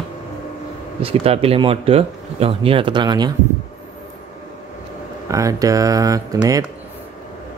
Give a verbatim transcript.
Terus kita pilih mode. Oh, ini ada keterangannya. Ada connect,